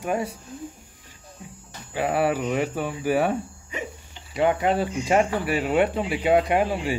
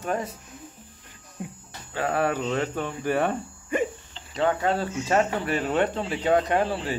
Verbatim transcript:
¿Traes? Ah, Roberto, hombre, ¿ah? ¿eh? Qué bacano escucharte, hombre, Roberto, hombre, qué bacano, hombre.